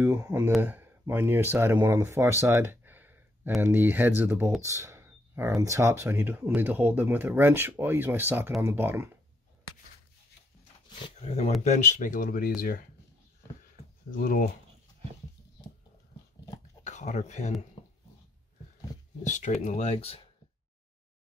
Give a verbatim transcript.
two on the my near side and one on the far side, and the heads of the bolts are on top, so I need to, need to hold them with a wrench while I use my socket on the bottom. Okay, then my bench to make it a little bit easier. There's a little cotter pin. Just straighten the legs.